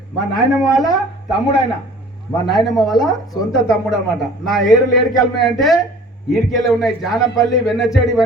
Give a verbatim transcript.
మా నాయనమ్మ వాళ్ళ తమ్ముడు ఆయన, మా నాయనమ్మ వాళ్ళ సొంత తమ్ముడు అనమాట. నా ఏరు ఏడికెళ్ళమే అంటే ఈడికెళ్ళి ఉన్నాయి, జానపల్లి, వెన్నచేడి.